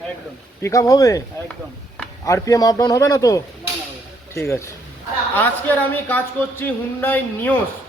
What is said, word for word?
একদম pick up হবে একদম আরপিএম আপ ডাউন হবে না তো? না না ঠিক আছে। আজকের আমি কাজ করছি হুন্ডাই নিওস